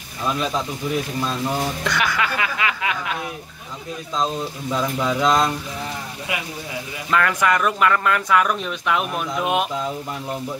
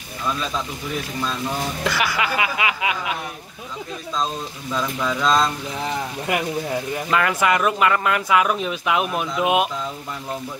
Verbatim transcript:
Awan lek tak tuburi sing manut. Nanti wis tau barang-barang. Barang-barang. Mangan sarung, marep mangan sarung ya wis tau mondok. Tahu mangan lombok